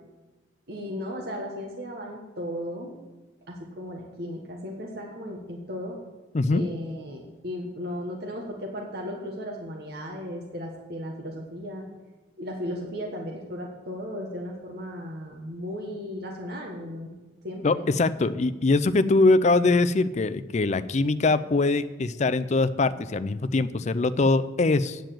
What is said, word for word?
Y no, o sea, la ciencia va en todo, así como la química, siempre está como en, en todo. Ujú. eh, y no, no tenemos por qué apartarlo incluso de las humanidades, de, las, de la filosofía. Y la filosofía también explora todo de una forma muy racional, No, siempre. exacto. Y, y eso que tú acabas de decir, que, que la química puede estar en todas partes y al mismo tiempo serlo todo, es